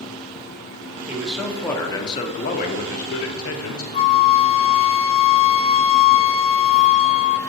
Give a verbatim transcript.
He was so fluttered and so glowing with his good intentions.